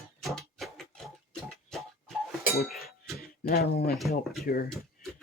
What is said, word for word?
which not only helps your